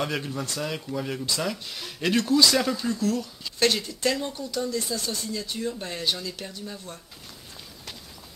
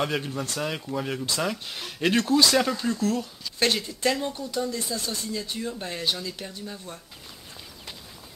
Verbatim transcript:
un virgule vingt-cinq ou un virgule cinq. Et du coup, c'est un peu plus court. En fait, j'étais tellement contente des cinq cents signatures, bah, j'en ai perdu ma voix.